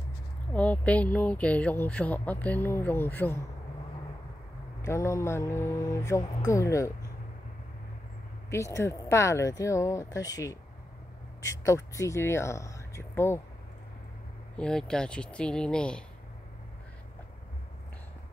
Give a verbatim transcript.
ở bên nu chạy rồng rọ ở bên nu rồng rọ cho nó mà rong cơ rồi biết thứ ba rồi theo ta chỉ tàu chi đi à chỉ bố nhớ cha chỉ chi đi nè